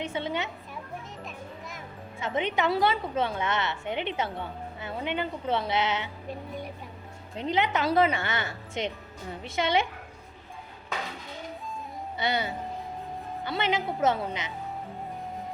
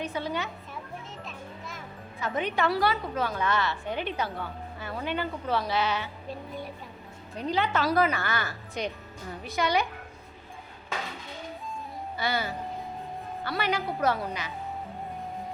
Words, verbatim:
சொல்லுங்க. சபரி தங்கம்னு கூப்பிடுவாங்களா? சரிடி தங்கம். உன்னை என்னன்னு கூப்பிடுவாங்க? வெண்ணிலா தங்கம்னா? சரி. விஷாலு? ஆ அம்மா என்ன கூப்பிடுவாங்க உன்னை?